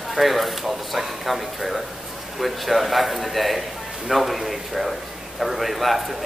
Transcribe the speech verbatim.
trailer called the Second Coming trailer, which uh, back in the day, nobody made trailers. Everybody laughed at me.